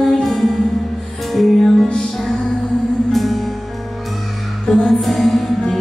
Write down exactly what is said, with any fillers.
让我想躲在